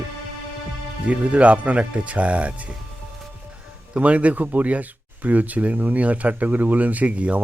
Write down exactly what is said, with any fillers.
যে ভেতরে আপনার একটা ছায়া আছে। তো মানিকদা খুব পরিহাস প্রিয় ছিলেন। উনি ঠাট্টা করে বলেন, সে কি